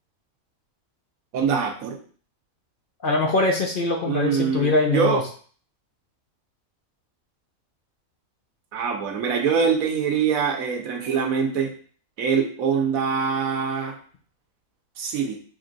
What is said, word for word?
Onda actor. A lo mejor ese sí lo compraría si tuviera Mm, dinero. yo. Ah, bueno, mira, yo elegiría eh, tranquilamente el Honda Civic.